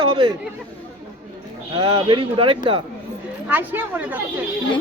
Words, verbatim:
হবে। হ্যাঁ very good. আরেকটা হাসিয়ে বলে যাচ্ছে।